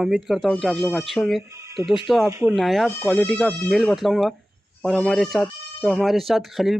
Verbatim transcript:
उम्मीद करता हूँ कि आप लोग अच्छे होंगे। तो दोस्तों आपको नायाब क्वालिटी का मेल बतलाऊँगा और हमारे साथ तो हमारे साथ खलील